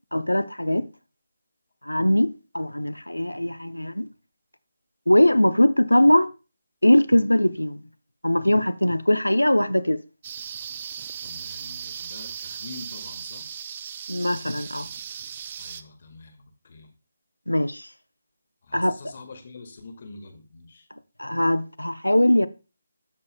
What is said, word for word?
أو ثلاث حاجات عني أو عن الحياة أي حاجة يعني، والمفروض تطلع إيه الكذبة اللي فيهم. هما فيهم حاجتين هتكون حقيقة وواحدة كذب ده التخمين طبعا صح؟ مثلا. اه ايوه تمام اوكي. ماشي. حاسسها هبدأ صعبة شوية بس ممكن نجرب ماشي. ه- هحاول يا